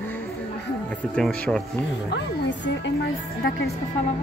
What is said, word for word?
Aqui tem um shortinho, velho. Ai, amor, esse é mais daqueles que eu falava.